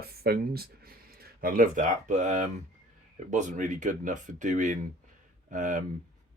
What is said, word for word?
phones. I love that, but um, it wasn't really good enough for doing um,